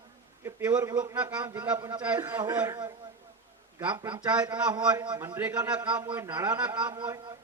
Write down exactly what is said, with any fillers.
કે પેવર બ્લોકના કામ જિલ્લા પંચાયતમાં હોય, ગામ પંચાયતના હોય, મનરેગાના કામ હોય, નાળાના કામ હોય,